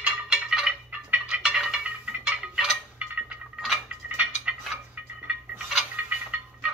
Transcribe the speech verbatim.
(no speech)